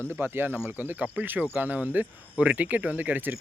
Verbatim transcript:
வந்து பார்த்தியா நம்மளுக்கு வந்து கப்பிள் ஷோக்கான வந்து ஒரு டிக்கெட் வந்து கிடச்சிருக்கு.